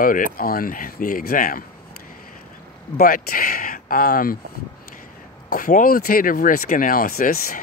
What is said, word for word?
about it on the exam. But um, qualitative risk analysis